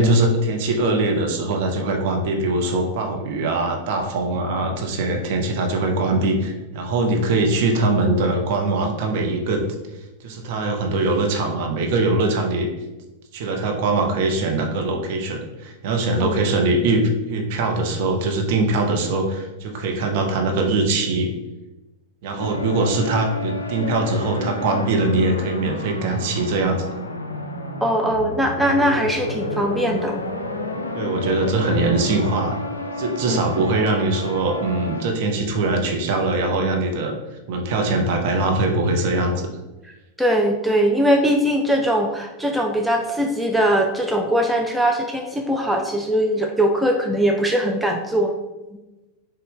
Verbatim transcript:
就是天气恶劣的时候，它就会关闭，比如说暴雨啊、大风啊这些天气，它就会关闭。然后你可以去他们的官网，它每一个就是它有很多游乐场嘛，每个游乐场你去了它官网可以选那个 location，然后选 location 你预预票的时候，就是订票的时候就可以看到它那个日期。然后如果是它订票之后它关闭了，你也可以免费改期这样子。哦哦，那那那还是挺方便的。对，我觉得这很人性化，至至少不会让你说，嗯，这天气突然取消了，然后让你的门票钱白白浪费，不会这样子。对对，因为毕竟这种这种比较刺激的这种过山车，要是天气不好，其实游游客可能也不是很敢坐。